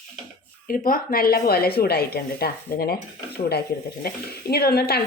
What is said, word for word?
ഇതിപ്പോൾ നല്ല പോലെ ചൂടായിട്ടുണ്ട് കേട്ടോ. ഇതിങ്ങനെ ചൂടാക്കി എടുത്തിട്ടുണ്ട്. ഇനി ഇതൊന്ന് തണു